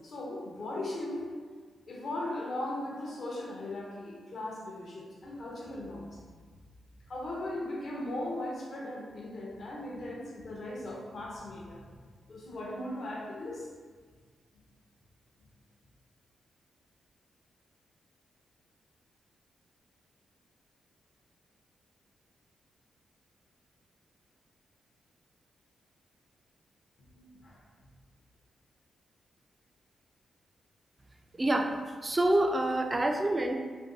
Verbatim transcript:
So, volition evolved along with the social hierarchy, class divisions, and cultural norms. However, it became more widespread and inten- and intense with the rise of mass media. So, what do you want to add to this? Yeah. So, uh, as you mentioned,